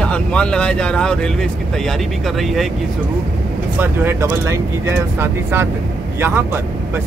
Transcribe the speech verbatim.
अनुमान लगाया जा रहा है और रेलवे इसकी तैयारी भी कर रही है कि इस रूट पर जो है डबल लाइन की जाए और साथ ही साथ यहाँ पर